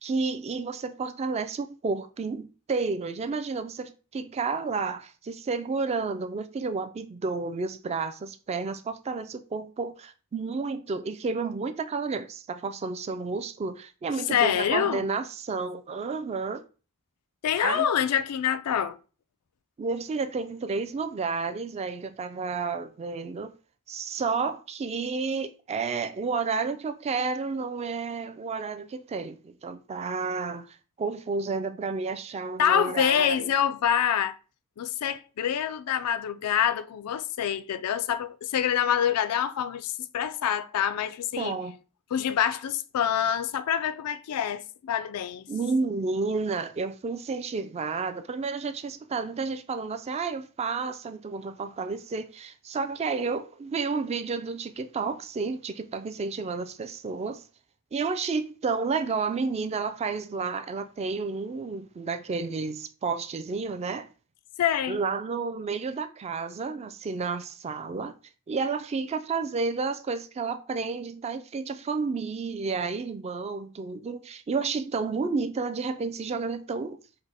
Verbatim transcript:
que e você fortalece o corpo inteiro. Já imagina você ficar lá se segurando, meu filho, o abdômen, os braços, as pernas, fortalece o corpo muito e queima muita caloria. Você está forçando o seu músculo e é muito bom para Sério? coordenação. Aham. Tem Aí, aonde aqui em Natal? minha filha tem três lugares aí que eu tava vendo. Só que é, o horário que eu quero não é o horário que tem. Então tá confuso ainda para mim achar um Talvez horário. eu vá no segredo da madrugada com você, entendeu? Só pra... O segredo da madrugada é uma forma de se expressar, tá? Mas, tipo assim, Tá. por debaixo dos panos, só pra ver como é que é esse Vale Dance. Menina, eu fui incentivada. Primeiro eu já tinha escutado muita gente falando assim, ah, eu faço, é muito bom para fortalecer. Só que aí eu vi um vídeo do TikTok, sim, o TikTok incentivando as pessoas. E eu achei tão legal a menina, ela faz lá, ela tem um daqueles postezinhos, né? Sei. Lá no meio da casa, assim na sala, e ela fica fazendo as coisas que ela aprende, tá em frente à família, irmão, tudo. E eu achei tão bonita, ela de repente se jogando, é tão